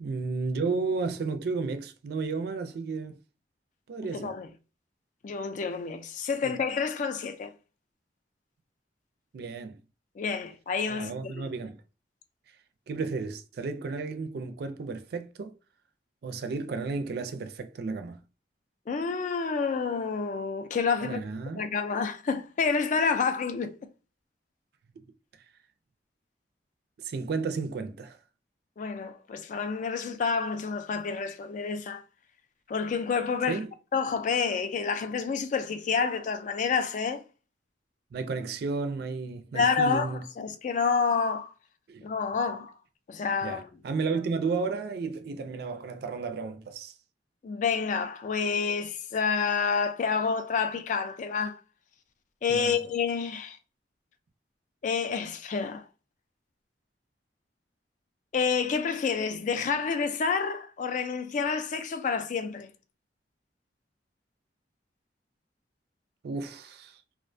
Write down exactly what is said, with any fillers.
Mm, yo hace un trío con mi ex, no me llevo mal, así que podría Yo ser. también. Yo un trío con mi ex. setenta y tres coma siete. Bien. Bien, ahí hemos... Ahora vamos de nuevo a picar. ¿Qué prefieres? ¿Salir con alguien con un cuerpo perfecto o salir con alguien que lo hace perfecto en la cama? Mm, que lo hace perfecto en Buena, la ¿eh? cama. Pero esto era fácil. Cincuenta-cincuenta. Bueno, pues para mí me resultaba mucho más fácil responder esa. Porque un cuerpo ¿Sí? perfecto, jope, que la gente es muy superficial de todas maneras, ¿eh? No hay conexión, no hay, no hay Claro, o feeling. sea, es que no, no, o sea, Ya. Hazme la última tú ahora y, y terminamos con esta ronda de preguntas. venga, pues ah, te hago otra picante, va. Dale. Eh, eh, espera. Eh, ¿qué prefieres? ¿Dejar de besar o renunciar al sexo para siempre? Uf.